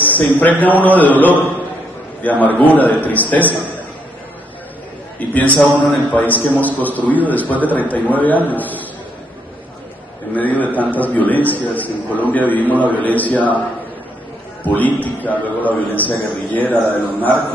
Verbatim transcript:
se impregna uno de dolor, de amargura, de tristeza, y piensa uno en el país que hemos construido después de treinta y nueve años, en medio de tantas violencias. En Colombia vivimos la violencia política, luego la violencia guerrillera, de los narcos.